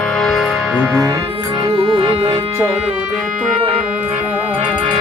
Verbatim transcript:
চরণে তোমার